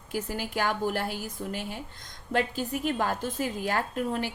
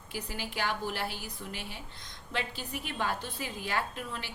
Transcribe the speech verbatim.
किसी ने क्या बोला है ये सुने हैं, बट किसी की बातों से रिएक्ट उन्होंने